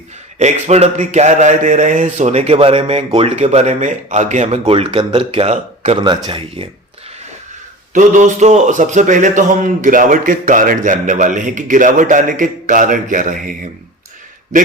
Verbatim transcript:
Expert अपनी क्या राय दे रहे हैं सोने के बारे में, गोल्ड के बारे में, आगे हमें गोल्ड के अंदर क्या करना चाहिए। तो दोस्तों सबसे पहले तो हम गिरावट के कारण जानने वाले हैं कि गिरावट आने के कारण क्या रहे हैं।